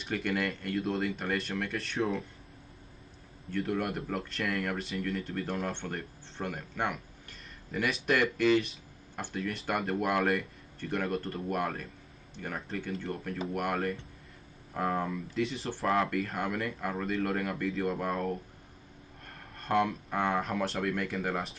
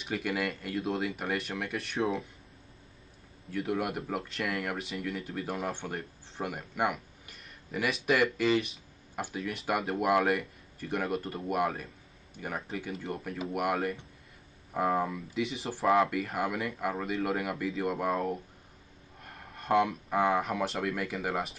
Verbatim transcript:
clicking it and you do the installation, making sure you download the blockchain, everything you need to be downloaded from the front end. Now the next step is, after you install the wallet, you're gonna go to the wallet. You're gonna click and you open your wallet. Um, this is so far I've been having it. I already loading a video about how uh, how much I've been making the last